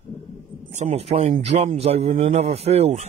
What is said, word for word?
Someone's playing drums over in another field.